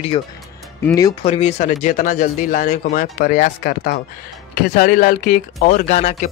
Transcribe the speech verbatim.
Video new formation जितना जल्दी लाने को मैं प्रयास करता हूँ। खेसारी लाल की एक और गाना के